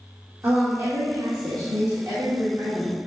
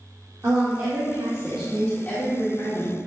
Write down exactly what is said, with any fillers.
Along every passage and into every little cranny